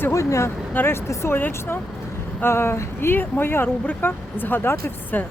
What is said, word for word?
Сьогодні нарешті сонячно і моя рубрика «Згадати все».